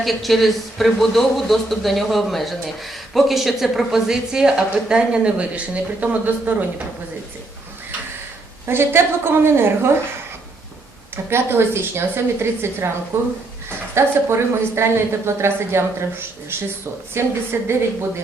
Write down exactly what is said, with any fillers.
Як через прибудову доступ до нього обмежений. Поки що це пропозиції, а питання не вирішені, при тому двосторонні пропозиції. Значить, Теплокомуненерго п'ятого січня о сьомій тридцять ранку стався порив магістральної теплотраси діаметром шістсот сімдесят дев'ять будинків.